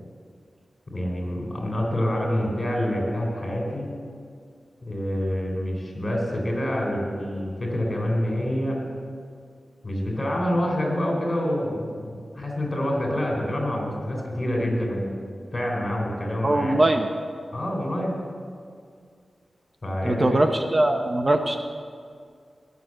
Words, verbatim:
يعني من أكتر الألعاب الممتعة اللي لعبتها في حياتي. آه، مش بس كده، الفكرة كمان إن هي مش بتلعبها لوحدك بقى وكده وحاسس إن أنت لوحدك، لا أنت بتلعبها مع وسط ناس كتيرة جدا وفعلا معاهم بيتكلموا اه معاك. اونلاين. اه والله. طب فهي انت ما فكرة. جربتش ما جربتش